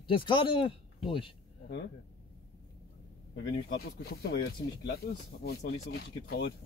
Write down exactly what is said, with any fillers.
Der ist gerade durch. Okay. Weil wir nämlich gerade bloß geguckt haben, weil er ziemlich glatt ist, haben wir uns noch nicht so richtig getraut.